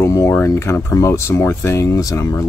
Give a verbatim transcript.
more and kind of promote some more things, and I'm